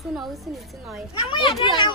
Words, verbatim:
是呢，是你吃哪？